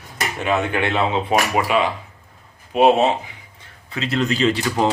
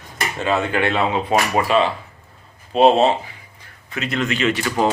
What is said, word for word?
சரி அதுக்கடையில் அவங்க ஃபோன் போட்டால் போவோம், ஃப்ரிட்ஜில் தூக்கி வச்சுட்டு போவோம்.